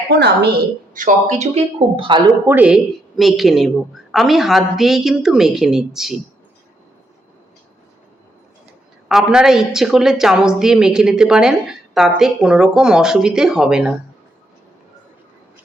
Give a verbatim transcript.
এখন আমি সব কিছুকে খুব ভালো করে মেখে নেব। আমি হাত দিয়েই কিন্তু মেখে নিচ্ছি। আপনারা ইচ্ছে করলে চামচ দিয়ে মেখে নিতে পারেন, তাতে কোনো রকম অসুবিধে হবে না।